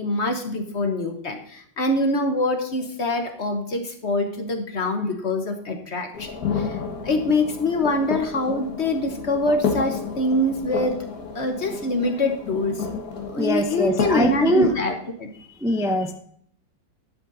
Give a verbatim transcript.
much before Newton. And you know what he said? Objects fall to the ground because of attraction. It makes me wonder how they discovered such things with uh, just limited tools. You, Yes, you yes. can I imagine think that. yes.